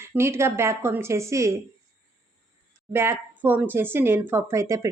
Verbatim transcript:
నీట్గా back come చేసి back come చేసి నేను పప్పు అయితే